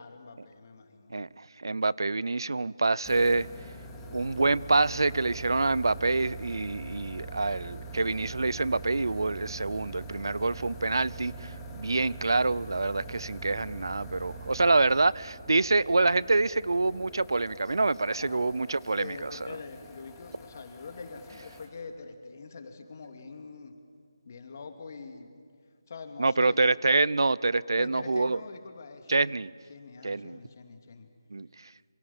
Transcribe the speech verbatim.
Eh, Mbappé y Vinicius, un pase, un buen pase que le hicieron a Mbappé y, y, y al, que Vinicius le hizo a Mbappé y hubo el segundo. El primer gol fue un penalti, bien claro, la verdad es que sin quejas ni nada, pero, o sea, la verdad, dice, o la gente dice que hubo mucha polémica. A mí no me parece que hubo mucha polémica, o sea. Yo creo que el caso fue que Ter Stegen salió así como bien, bien loco y, o sea, no, no pero Ter Stegen no, Ter Stegen no jugó. Chesney, Chesney, Chesney.